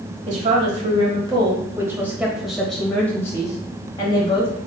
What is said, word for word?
His father threw him a pole, which was kept for such emergencies, and they both